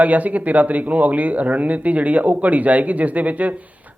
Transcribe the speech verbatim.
ਗਿਆ ਸੀ ਕਿ ਤੇरह ਤਰੀਕ ਨੂੰ ਅਗਲੀ ਰਣਨੀਤੀ ਜਿਹੜੀ ਆ ਉਹ ਘੜੀ ਜਾਏਗੀ, ਜਿਸ ਦੇ ਵਿੱਚ